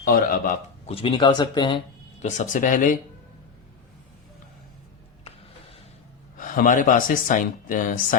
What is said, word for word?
और अब आप कुछ भी निकाल सकते हैं। तो सबसे पहले हमारे पास है साइन